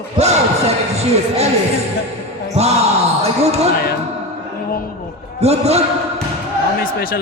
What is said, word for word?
twelve seconds to shoot. Ellis. Wow. Ay, good, good. Good, good. May special